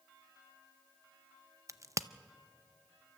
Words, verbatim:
(no speech)